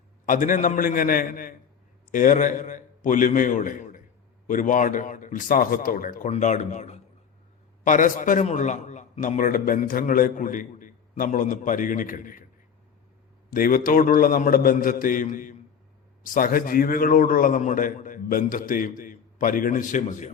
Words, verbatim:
അതിനെ നമ്മളിങ്ങനെ ഏറെ പൊലിമയോടെ ഒരുപാട് ഉത്സാഹത്തോടെ കൊണ്ടാടുമ്പോൾ പരസ്പരമുള്ള നമ്മളുടെ ബന്ധങ്ങളെ കൂടി നമ്മളൊന്ന് പരിഗണിക്കണ്ടേ? ദൈവത്തോടുള്ള നമ്മുടെ ബന്ധത്തെയും സഹജീവികളോടുള്ള നമ്മുടെ ബന്ധത്തെയും പരിഗണിച്ചേ മതിയാവും.